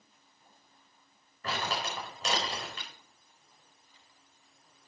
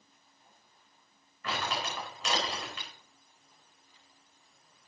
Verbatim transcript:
(no speech)